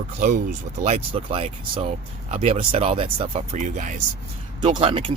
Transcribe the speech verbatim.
closed, what the lights look like. So I'll be able to set all that stuff up for you guys. Dual climate control.